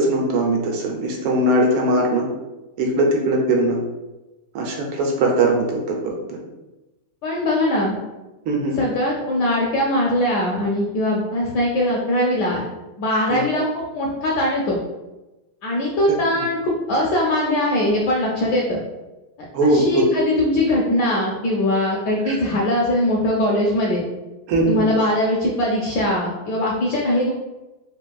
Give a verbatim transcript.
नव्हतो आम्ही तसं. नुसतं उन्हाळक्या मारणं, इकडं-तिकडं फिरणं, अशातलाच प्रकार होत होता फक्त. पण बघा ना, हं, हं. सतत उनाडक्या मारल्या आणि किंवा अभ्यास नाही केला अकरावीला, हां. बारावीला खूप मोठा ताण येतो आणि तो ताण खूप असामान्य आहे हे पण लक्षात येतं. तर हो, अशी हो. एखादी तुमची घटना किंवा काहीतरी झालं असेल मोठं कॉलेजमध्ये, हं, की हं. तुम्हाला बारावीची परीक्षा किंवा बाकीच्या काही